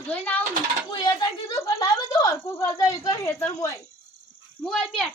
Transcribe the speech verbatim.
જોઈને આવું હું એતા કીધું કે ના બધું હરખું કરી દઉં તો હેતર મોય હું અહીં બેઠા